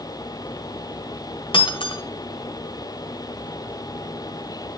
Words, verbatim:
(no speech)